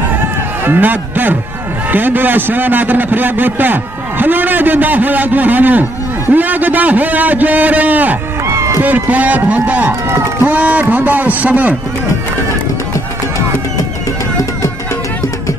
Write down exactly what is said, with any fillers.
ನದ್ದರ್ ਕਹਿੰਦੇ ਸੇਵਾ ਨਾਦਰ ਨੇ ਫਰਿਆ ਗੋਟਾ ਹਲਾਉਣਾ ਦਿੰਦਾ ਹੋਇਆ ਦੋਹਾਂ ਨੂੰ ਲੱਗਦਾ ਹੋਇਆ ਜ਼ੋਰ ਫਿਰ ਕੈਦ ਹੁੰਦਾ ਕੈਦ ਹੁੰਦਾ ਉਸ ਸਮੇਂ